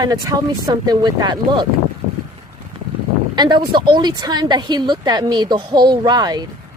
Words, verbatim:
trying to tell me something with that look. And that was the only time that he looked at me the whole ride.